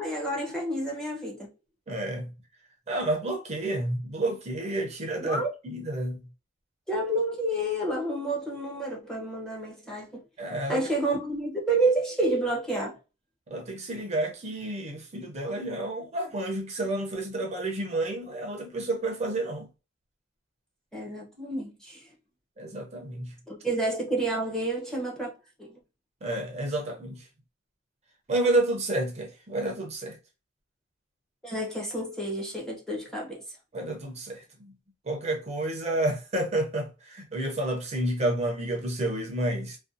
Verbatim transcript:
Aí agora inferniza a minha vida. É. Ah, mas bloqueia. Bloqueia, tira da vida. Já bloqueei, ela arrumou outro número para mandar mensagem. Aí É, chegou um momento que eu desisti de bloquear. ela tem que se ligar que o filho dela já é um marmanjo, que se ela não for esse trabalho de mãe, não é a outra pessoa que vai fazer, não. Exatamente. Exatamente. Se eu quisesse criar alguém, eu tinha meu próprio filho. É, exatamente. Mas vai dar tudo certo, Kelly. Vai dar tudo certo. É que assim seja, chega de dor de cabeça. Vai dar tudo certo. Qualquer coisa. Eu ia falar pra você indicar alguma amiga pro seu ex, mas